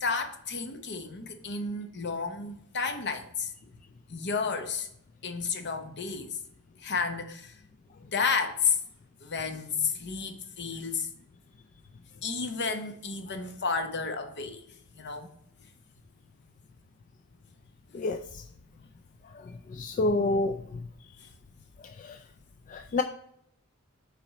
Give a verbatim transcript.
Start thinking in long timelines, years instead of days. And that's when sleep feels even, even farther away, you know. Yes. So